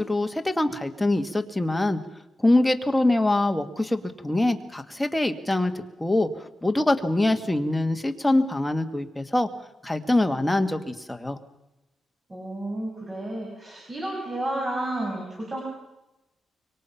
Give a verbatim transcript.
주로 세대 간 갈등이 있었지만 공개 토론회와 워크숍을 통해 각 세대의 입장을 듣고 모두가 동의할 수 있는 실천 방안을 도입해서 갈등을 완화한 적이 있어요. 어 그래. 이런 대화랑 조정